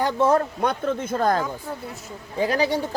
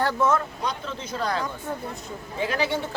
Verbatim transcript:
বহর মাত্র দুইশো টাকা গজ। এখানে কিন্তু